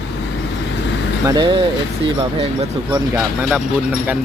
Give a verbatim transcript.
มาเด้อ เอฟ ซี บ่าวแพงเบิดทุกคนกับมาดำบุญนำกัน